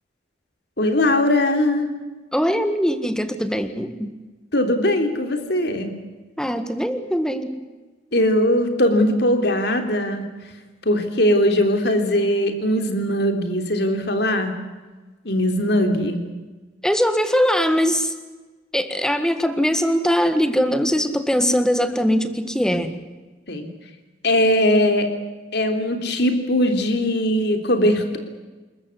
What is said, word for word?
Oi, Laura, Oi, amiga, tudo bem? tudo bem com você? Ah, tudo bem também. Eu tô muito empolgada porque hoje eu vou fazer um snug. Você já ouviu falar em snug? Eu já ouvi falar, mas eh, a minha cabeça não tá ligando. Eu não sei se eu tô pensando exatamente o que que é. Tem. É, é um tipo de cobertor.